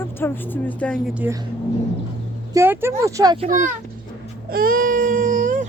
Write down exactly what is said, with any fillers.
Tam üstümüzden gidiyor. Gördün mü uçarken onu? Ee,